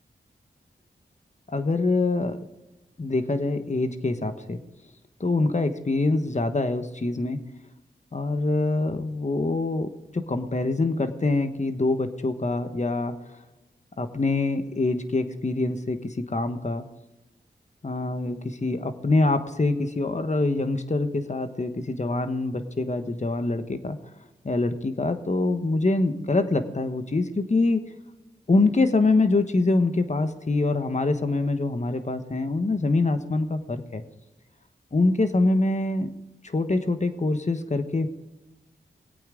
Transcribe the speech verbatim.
अगर देखा जाए ऐज के हिसाब से, तो उनका एक्सपीरियंस ज़्यादा है उस चीज़ में और वो जो कंपैरिज़न करते हैं कि दो बच्चों का या अपने ऐज के एक्सपीरियंस से किसी काम का अ, किसी अपने आप से किसी और यंगस्टर के साथ किसी जवान बच्चे का जो जवान लड़के का या लड़की का, तो मुझे गलत लगता है वो चीज़ क्योंकि उनके समय में जो चीज़ें उनके पास थी और हमारे समय में जो हमारे पास हैं, उनमें ज़मीन आसमान का फ़र्क है। उनके समय में छोटे-छोटे कोर्सेज़ करके